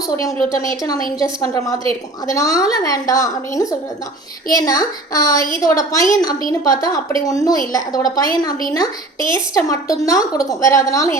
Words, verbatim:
Sodium குளுட்டமேட்டை நம்ம ingest பண்ணுற மாதிரி இருக்கும். அதனால் வேண்டாம் அப்படின்னு சொல்கிறது தான். ஏன்னா இதோட பயன் அப்படின்னு பார்த்தா அப்படி ஒன்றும் இல்லை. அதோட பயன் அப்படின்னா டேஸ்ட்டை மட்டும்தான் கொடுக்கும், வேறு அதனால்